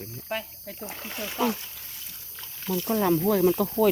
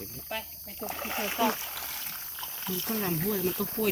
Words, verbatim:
ไปไปถูกที่เธอก็มันก็ลำห้วยมันก็ห้วย